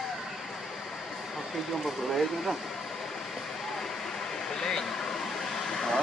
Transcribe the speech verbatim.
Ok, yung babulahin nyo na. Babulahin?